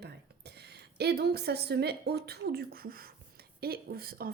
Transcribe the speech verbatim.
pareil. Et donc ça se met autour du cou et au, en